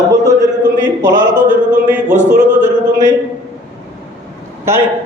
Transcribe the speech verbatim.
డబ్బులతో జరుగుతుంది, పొలాలతో జరుగుతుంది, వస్తువులతో జరుగుతుంది. కానీ